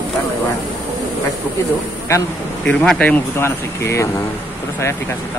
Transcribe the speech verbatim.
Kan lewat Facebook itu. Kan di rumah ada yang membutuhkan oksigen. Uh-huh. Terus saya dikasih tahu